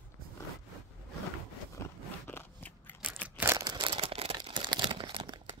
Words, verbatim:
(no speech)